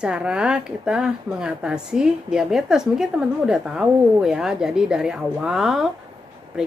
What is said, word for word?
Cara kita mengatasi diabetes mungkin teman-teman udah tahu ya. Jadi dari awal